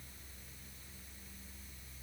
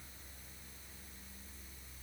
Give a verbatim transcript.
(no speech)